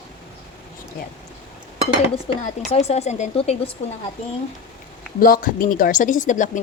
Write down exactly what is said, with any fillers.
Ayan. two tablespoon ng ating soy sauce and then two tablespoon ng ating block vinegar. So this is the block vinegar.